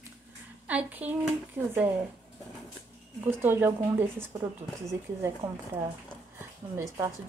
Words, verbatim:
A quem quiser, gostou de algum desses produtos e quiser comprar no meu espaço